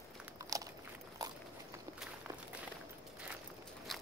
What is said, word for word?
(no speech)